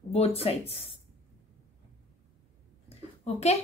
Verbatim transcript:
both sides. Okay.